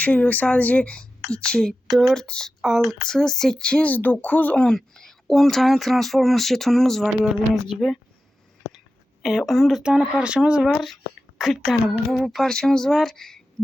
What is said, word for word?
yok. Sadece iki, dört, altı, sekiz, dokuz, on. on tane Transformers jetonumuz var gördüğünüz gibi. Ee, on dört tane parçamız var. kırk tane bu, bu, bu parçamız var.